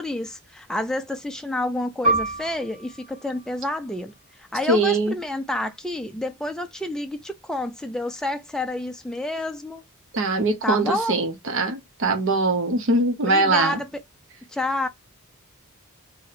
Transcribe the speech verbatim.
isso. Às vezes tá assistindo alguma coisa feia e fica tendo pesadelo. Aí Sim. eu vou experimentar aqui, depois eu te ligo e te conto se deu certo, se era isso mesmo. Tá, me tá conta bom? Sim, tá? Tá bom. Vai lá. Obrigada. Pe... Tchau.